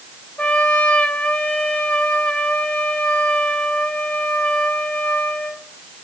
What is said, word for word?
(no speech)